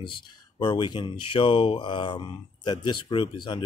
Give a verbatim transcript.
where we can show um, that this group is under